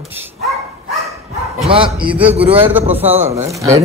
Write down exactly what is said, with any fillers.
അമ്മ ഇത് ഗുരുവായൂരത്തെ പ്രസാദമാണ്.